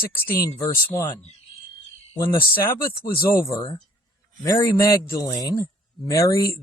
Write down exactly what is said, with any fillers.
sixteen, verse one. When the Sabbath was over, Mary Magdalene, Mary